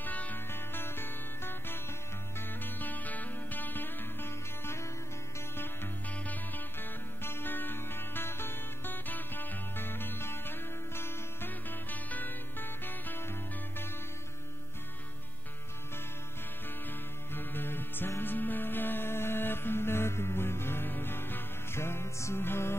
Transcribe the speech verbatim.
Times in my life and nothing went right. Tried so hard.